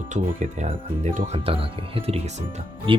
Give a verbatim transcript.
노트북에 대한 안내도 간단하게 해드리겠습니다.